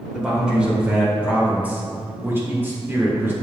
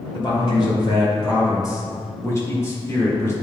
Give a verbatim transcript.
the boundaries of that province, which each spirit